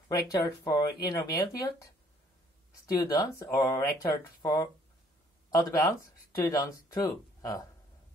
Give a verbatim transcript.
lectured for intermediate students or lectured for advanced students too. Uh,